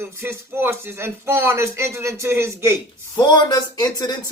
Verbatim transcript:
his forces, and foreigners entered into his gates. Foreigners entered into